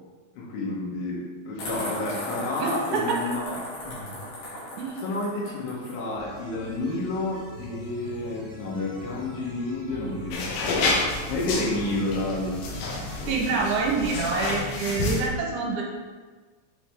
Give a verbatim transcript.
Quindi diciamo questa acqua sono indeciso fra il Nilo e vabbè, il Gange in India non mi ricordo. Perché sei Nilo, dai? Sì, bravo, è il Nilo, in realtà sono due